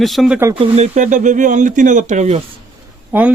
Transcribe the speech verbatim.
নিঃসন্দেহে কালেক্ট করবেন। এই পেয়ারটা বেবি অনলি তিন হাজার টাকা ভিউয়ার্স।